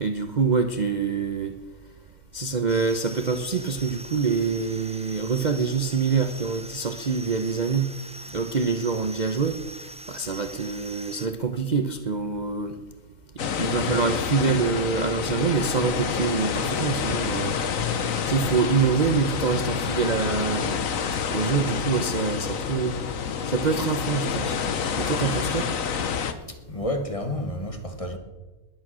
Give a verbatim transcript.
Et du coup, ouais, tu... ça, ça, peut, ça peut être un souci parce que du coup, les... refaire des jeux similaires qui ont été sortis il y a des années et auxquels les joueurs ont déjà joué, bah, ça, va te... ça va être compliqué parce que euh, il va falloir être fidèle à l'ancien jeu mais sans l'adopter de conséquences. Il faut innover mais tout en restant fidèle à au jeu. Du coup, ouais, ça, ça, peut... ça peut être un frein, je pense. Et toi, t'en penses quoi? Ouais, clairement, moi je partage